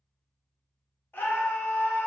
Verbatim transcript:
(no speech)